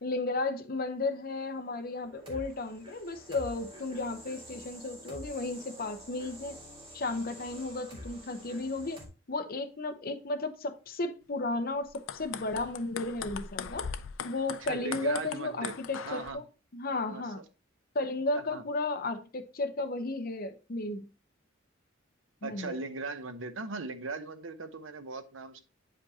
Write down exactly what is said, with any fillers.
लिंगराज मंदिर है हमारे यहाँ पे ओल्ड टाउन में, बस तुम जहाँ पे स्टेशन से उतरोगे वहीं से पास में ही है। शाम का टाइम होगा तो तुम थके भी होगे। वो एक न एक मतलब सबसे पुराना और सबसे बड़ा मंदिर है उड़ीसा का। वो अच्छा कलिंगा का लिंगराज जो मंदिर, आर्किटेक्चर हाँ हाँ। था, हाँ हाँ हाँ, सर। कलिंगा का हाँ। पूरा आर्किटेक्चर का वही है मेन अच्छा, मंदिर। लिंगराज मंदिर ना, हाँ लिंगराज मंदिर का तो मैंने बहुत नाम